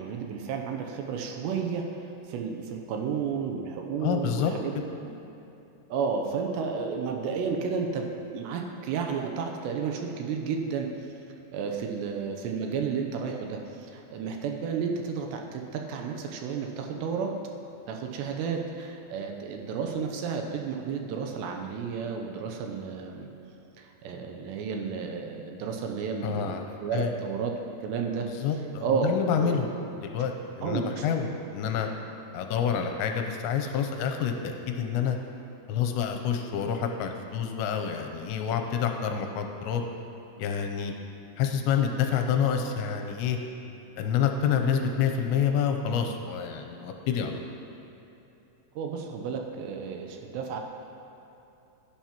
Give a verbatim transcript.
اوريدي بالفعل عندك خبره شويه في ال- في القانون اه والحقوق بالظبط والحاجات دي. اه فانت مبدئيا كده انت معاك يعني قطعت تقريبا شوط كبير جدا آه، في ال- في المجال اللي انت رايحه ده. محتاج بقى ان انت تضغط ع- تتك على نفسك شويه انك تاخد دورات، تاخد شهادات. آه، الدراسه نفسها تجمع بين الدراسه العمليه والدراسه ال- آه، اللي هي ال- الدراسه اللي هي ال- اه زي ايوه الدورات والكلام ده. بالضبط، وده اللي أنا اه باعمله دلوقتي، إن أنا اه باحاول إن أنا أدوّر على حاجة، بس عايز خلاص آخد التأكيد إن أنا خلاص بقى أخُش وأروح أدفع الفلوس بقى ويعني إيه، وأبتدي أحضر محاضرات، يعني حاسس بقى إن الدافع ده ناقص يعني إيه، إن أنا أقتنع بنسبة مية في المية بقى وخلاص ويعني وأبتدي على طول. هو بص خد بالك آه، الدفعه